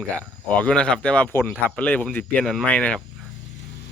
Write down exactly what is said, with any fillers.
ก็ออกอยู่นะครับแต่ว่าพ่นทับไปเลยผมสิเปลี่ยนอันใหม่นะครับ